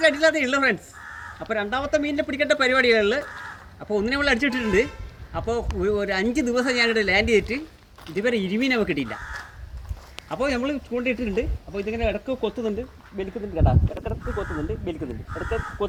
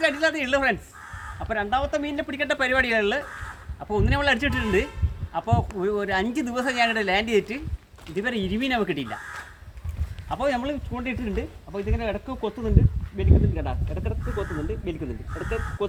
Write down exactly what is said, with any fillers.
കട്ടില്ലാതെ ഉള്ളു ഫ്രണ്ട്സ്. അപ്പോൾ രണ്ടാമത്തെ മീനിനെ പിടിക്കേണ്ട പരിപാടികളിൽ അപ്പോൾ ഒന്നിനെ നമ്മൾ അടിച്ചിട്ടിട്ടുണ്ട്. അപ്പോൾ ഒരു അഞ്ച് ദിവസം ഞാനിവിടെ ലാൻഡ് ചെയ്തിട്ട് ഇതുവരെ ഇരുമീനെ നമുക്ക് കിട്ടിയില്ല. അപ്പോൾ നമ്മൾ ചൂണ്ടിട്ടിട്ടുണ്ട്. അപ്പോൾ ഇതിങ്ങനെ ഇടയ്ക്ക് കൊത്തുന്നുണ്ട്, വലിക്കുന്നുണ്ട്. കേട്ടാ, ഇടയ്ക്കിടക്ക് കൊത്തുന്നുണ്ട്, വലിക്കുന്നുണ്ട്, ഇടയ്ക്ക്